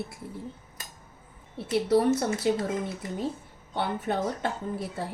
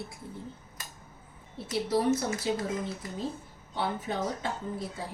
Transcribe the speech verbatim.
घेतलेली. इथे दोन चमचे भरून इथे मी कॉर्नफ्लॉवर टाकून घेत आहे.